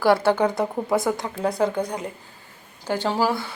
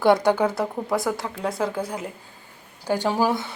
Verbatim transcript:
करता करता खूप असं थकल्यासारखं झालं आहे त्याच्यामुळं